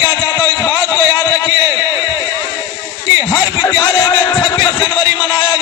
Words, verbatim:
क्या चाहता हूँ, इस बात को याद रखिए कि हर विद्यालय में छब्बीस जनवरी मनाया